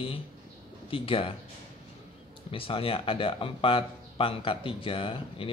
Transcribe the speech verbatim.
tiga. Misalnya ada empat pangkat tiga, ini